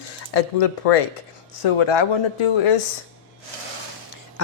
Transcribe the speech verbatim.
it will break. So what I want to do is